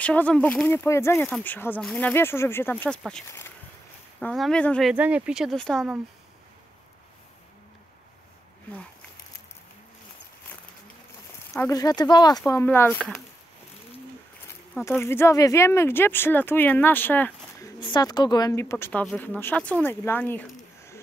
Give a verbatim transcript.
przychodzą, bo głównie po jedzenie tam przychodzą. I na wierzchu, żeby się tam przespać. No, tam wiedzą, że jedzenie, picie dostaną. No. A Grysia, ty woła swoją lalkę. No to już widzowie, wiemy, gdzie przylatuje nasze statko gołębi pocztowych. No, szacunek dla nich.